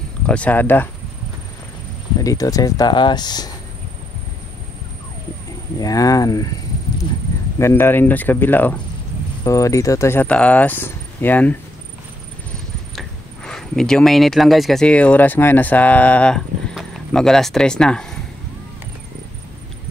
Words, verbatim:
kalsada. Dito sa taas. Yan. Ganda rin doon sa kabila oh. So dito to sa taas. Yan. Medyo mainit lang guys kasi oras ngayon nasa mag alas tres na.